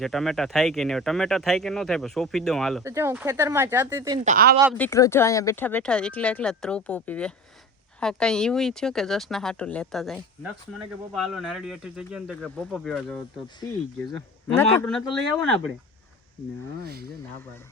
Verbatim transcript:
જે ટમેટા થાય કે નહીં, ટમેટા થાય કે ન થાય પણ સોંપી દઉં હાલો. તો જો હું ખેતરમાં જતી હતી ને તો આ બાપ દીકરો જો અહીંયા બેઠા બેઠા એકલા એકલા ત્રોપો પીવે. હા કઈ એવું થયું કે જસના હાટું લેતા જાય. નક્ષ મને કે પપ્પા હાલો નારડી એઠી જગ્યા ને તો કે પપ્પા પીવા જાવ તો પી ગયો. મમ્મા હાટું નતો લઈ આવો ને આપણે. ના એ ના પાડે.